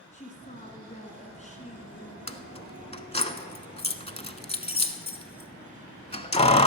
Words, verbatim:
She saw red sheep.